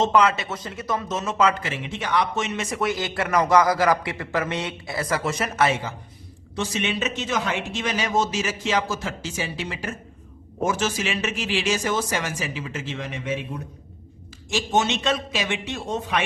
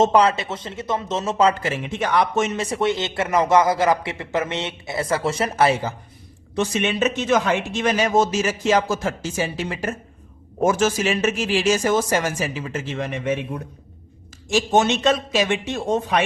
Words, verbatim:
दो पार्ट है क्वेश्चन के, तो हम दोनों पार्ट करेंगे, ठीक है। आपको इनमें से कोई एक करना होगा अगर आपके पेपर में एक ऐसा क्वेश्चन आएगा। तो सिलेंडर की जो हाइट गिवन है वो दे रखी है आपको थर्टी सेंटीमीटर और जो सिलेंडर की रेडियस है वो सेवन सेंटीमीटर गिवन है। Very good. एक कॉनिकल कैविटी ऑफ हाइट